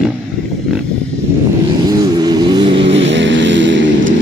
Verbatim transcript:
(no speech)